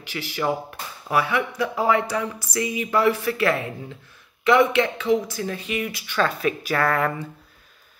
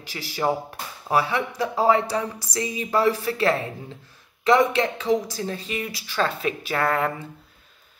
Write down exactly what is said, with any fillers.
shop. I hope that I don't see you both again. Go get caught in a huge traffic jam.